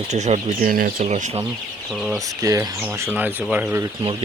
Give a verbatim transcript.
একটি short video নিয়ে চলে আসলাম। তো আজকে আমার সোনার সুপার হেভি বিট মুরগি